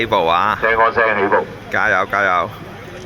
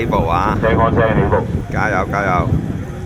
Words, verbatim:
起步啊！聽我聲起步，加油加油！